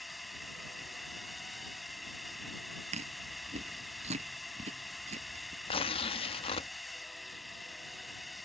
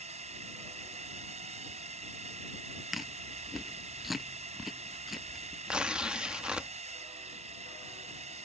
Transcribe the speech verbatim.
(no speech)